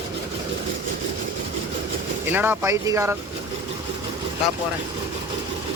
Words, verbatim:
என்னடா பைத்தியக்கார, நான் போகிறேன்.